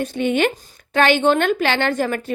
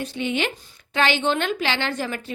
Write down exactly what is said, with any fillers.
इसलिए ये trigonal planner geometry